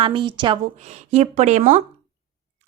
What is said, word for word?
హామీ ఇచ్చావు. ఇప్పుడేమో